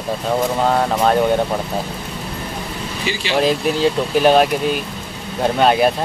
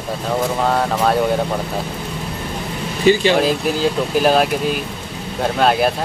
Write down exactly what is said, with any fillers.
था और वहाँ नमाज वगैरह पढ़ता था। फिर क्या? और एक दिन ये टोपी लगा के भी घर में आ गया था।